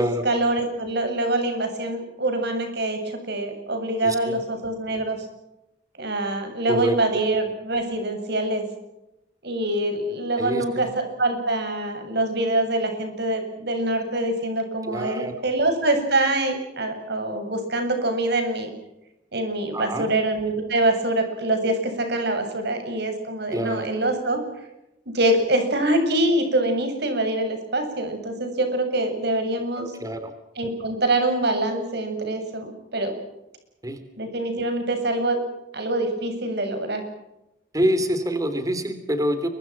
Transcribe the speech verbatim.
calores, lo luego la invasión urbana que ha hecho que Sí, obligado a sí. los osos negros a luego Correcto. invadir residenciales, y luego Sí, nunca sí. sa falta los videos de la gente del del norte diciendo como el Claro. el oso está ahí, ah, o buscando comida en mi en mi Ajá. basurero, en mi bote de basura, los días que sacan la basura, y es como de no, Claro. el oso lleg estaba aquí y tú viniste a invadir el espacio. Entonces, yo creo que Ah, deberíamos claro. encontrar un balance entre eso, pero Sí. definitivamente es algo algo difícil de lograr. Sí, sí es algo difícil, pero yo